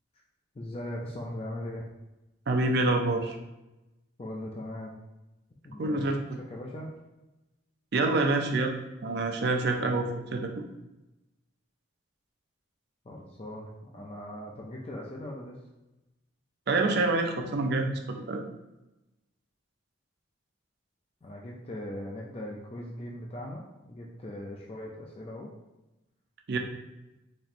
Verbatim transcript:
ازيك يا صاحبي عامل ايه؟ حبيبي إيه الأخبار؟ كله تمام. كله زي الفل. اشوفك يا باشا. يلا يا باشا يلا. أنا شايف شوية قهوة فوق كده كده. خلصان انا. طب جبت الاسئله ولا لسه؟ لا يا باشا عيب عليك، خلاص أنا مجهز كل حاجة. انا جبت. نبدا الكويز جيم بتاعنا. جبت شويه اسئله اهو.